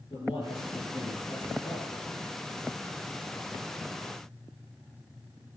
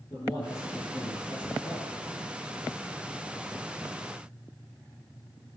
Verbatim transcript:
the one has been